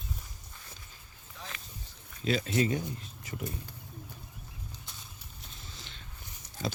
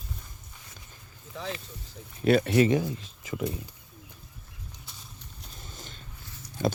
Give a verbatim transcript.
हे घ्या छोटं.